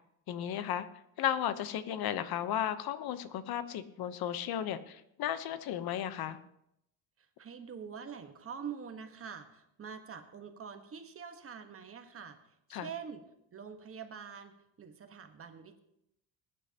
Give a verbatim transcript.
อย่างนี้นะคะเราอ่ะจะเช็คยังไงล่ะคะว่าข้อมูลสุขภาพจิตบนโซเชียลเนี่ยน่าเชื่อถือไหมอะคะให้ดูว่าแหล่งข้อมูลนะคะมาจากองค์กรที่เชี่ยวชาญไหมอะค่ะเช่นค่ะโรงพยาบาลหรือสถาบันวิ